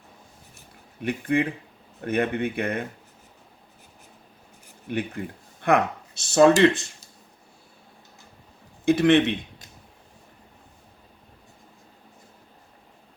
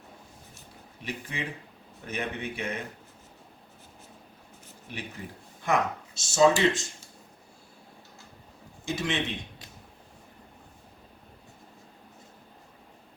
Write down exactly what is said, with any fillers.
Liquid, और यहाँ पे भी क्या है, लिक्विड। हाँ, सॉलिड इट मे बी,